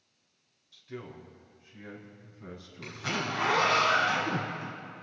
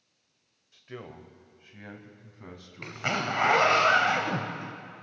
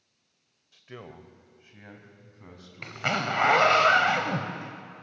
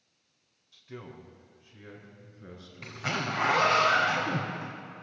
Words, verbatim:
Still, she had the first choice.